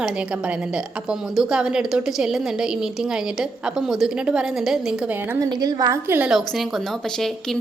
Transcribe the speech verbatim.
കളഞ്ഞേക്കാൻ പറയുന്നുണ്ട്. അപ്പോൾ മുതുക്ക് അവൻ്റെ അടുത്തോട്ട് ചെല്ലുന്നുണ്ട് ഈ മീറ്റിംഗ് കഴിഞ്ഞിട്ട്. അപ്പോൾ മുതുക്കിനോട് പറയുന്നുണ്ട് നിങ്ങൾക്ക് വേണമെന്നുണ്ടെങ്കിൽ ബാക്കിയുള്ള ലോക്സിനെ കൊന്നോ, പക്ഷേ കിൻ